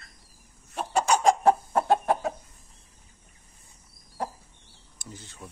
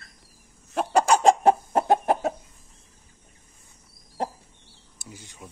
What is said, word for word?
Ini sih